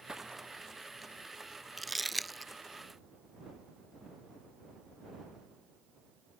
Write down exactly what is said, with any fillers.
(no speech)